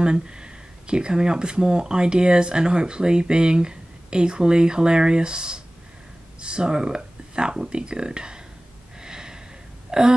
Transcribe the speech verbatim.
and keep coming up with more ideas and hopefully being equally hilarious. So that would be good. Uh,